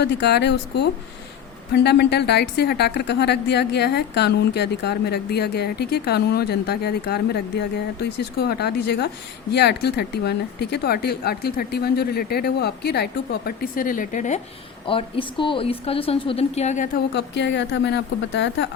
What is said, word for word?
अधिकार है उसको फंडामेंटल राइट से हटाकर कहाँ रख दिया गया है, कानून के अधिकार में रख दिया गया है। ठीक है, कानून और जनता के अधिकार में रख दिया गया है, तो इस चीज़ को हटा दीजिएगा। ये आर्टिकल थर्टी वन है। ठीक है, तो आर्टिकल आर्टिकल थर्टी वन जो रिलेटेड है वो आपकी राइट टू प्रॉपर्टी से रिलेटेड है, और इसको इसका जो संशोधन किया गया था वो कब किया गया था, मैंने आपको बताया था